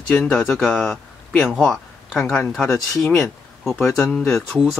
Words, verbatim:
间的这个变化，看看它的漆面会不会真的出手。